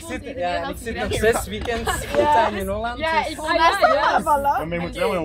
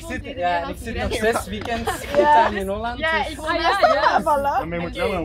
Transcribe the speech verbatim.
Ik zit, ja, ik zit nog zes weekends fulltime in Holland. Ja, ik, ah, ja, ja, voilà.